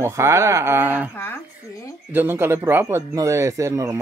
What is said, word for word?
Mojar a... Sí. Yo nunca lo he probado, pues no debe ser normal.